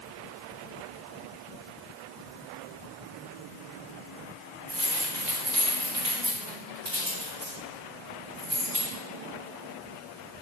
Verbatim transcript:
(no speech)